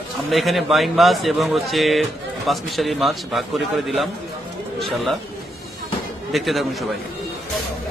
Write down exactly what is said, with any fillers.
আমরা এখানে বাইং মাছ এবং হচ্ছে পাঁচমিশালি মাছ ভাগ করে করে দিলাম ইনশাআল্লাহ। দেখতে থাকুন সবাই।